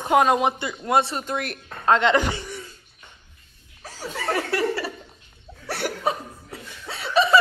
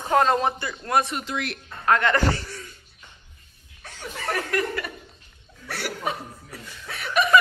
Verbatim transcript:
Corner one, three, one, two, three. I gotta be.